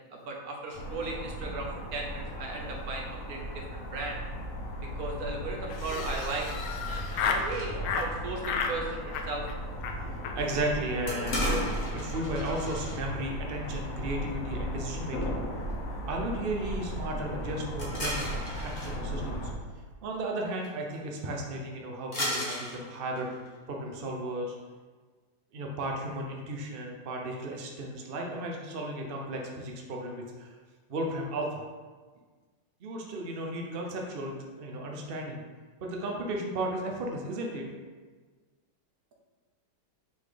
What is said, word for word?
Uh, but after scrolling Instagram for ten minutes, I end up buying a completely different brand because the algorithm color I like outsourced the person itself. Exactly, and uh, it's true by outsourced memory, attention, creativity, and decision making. Are we really smarter than just for actual systems? On the other hand, I think it's fascinating, you know, how people have become hybrid problem solvers, you know, part human intuition, part digital assistants. Like imagine solving a complex physics problem with Wolfram Alpha. You would still, you know, need conceptual, you know, understanding, but the computation part is effortless, isn't it?